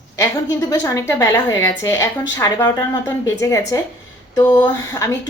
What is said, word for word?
এখন কিন্তু বেশ অনেকটা বেলা হয়ে গেছে, এখন সাড়ে বারোটার মতন বেজে গেছে। তো আমি একটু